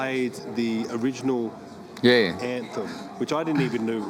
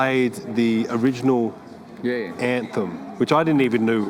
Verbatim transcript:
played the original yeah. anthem, which I didn't even know